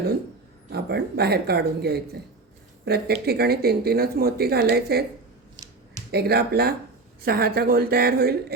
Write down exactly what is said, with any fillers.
घालून आपण बाहेर काढून घ्यायचं आहे. प्रत्येक ठिकाणी तीन तीनच मोती घालायचे आहेत. एकदा आपला सहाचा गोल तयार होईल.